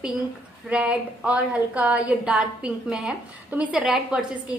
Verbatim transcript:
pink, red और हल्का ये डार्क पिंक में है, तो मैं इसे रेड परचेज की